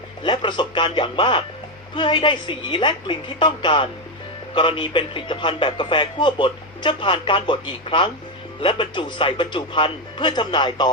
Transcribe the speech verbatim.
และประสบการณ์อย่างมากเพื่อให้ได้สีและกลิ่นที่ต้องการกรณีเป็นผลิตภัณฑ์แบบกาแฟคั่วบดจะผ่านการบดอีกครั้งและบรรจุใส่บรรจุภัณฑ์เพื่อจำหน่ายต่อ